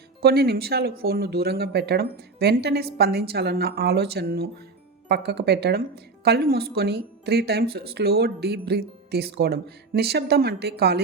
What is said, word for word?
కొన్ని నిమిషాలు ఫోన్ను దూరంగా పెట్టడం, వెంటనే స్పందించాలన్న ఆలోచనను పక్కకు పెట్టడం, కళ్ళు మూసుకొని three times slow deep breath తీసుకోవడం. నిశ్శబ్దం అంటే ఖాళీ